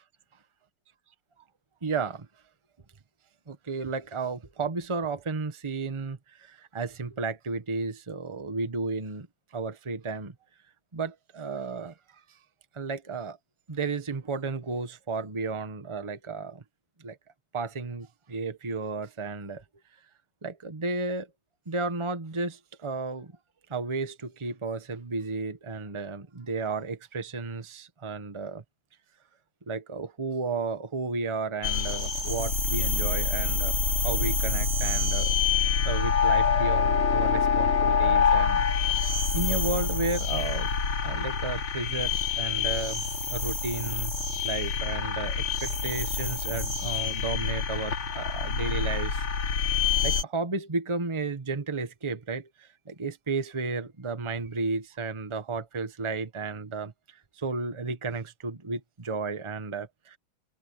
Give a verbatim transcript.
Yeah, okay, like our hobbies are often seen as simple activities so we do in our free time, but uh, like uh, there is important goes far beyond uh, like uh, like passing a few hours, and uh, like they they are not just uh, a ways to keep ourselves busy, and um, they are expressions and uh, like uh, who are who we are, and uh, what we enjoy, and uh, how we connect, and uh, uh, with life beyond our responsibilities. And in a world where uh, uh, like uh, pressure and uh, a routine life and uh, expectations and uh, dominate our uh, daily lives, like hobbies become a gentle escape, right? Like a space where the mind breathes and the heart feels light, and uh, soul reconnects to with joy. And uh,